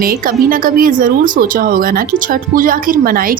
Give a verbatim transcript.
ने कभी ना कभी ज़रूर सोचा होगा ना कि छठ पूजा आखिर मनाई